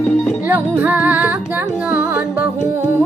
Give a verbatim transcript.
ลงหากำงอนบ่หู